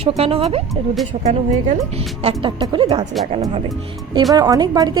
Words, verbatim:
শোকানো হবে, রোদে শোকানো হয়ে গেলে একটা একটা করে গাছ লাগানো হবে। এবার অনেক বাড়িতে